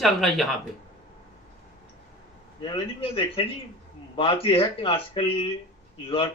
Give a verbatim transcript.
चल रहा है यहाँ पे? जी मैं देखें जी, बात यह है कि आजकल युवा